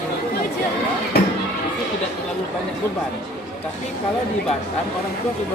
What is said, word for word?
Itu tidak terlalu banyak beban. Tapi kalau di Batam orang tua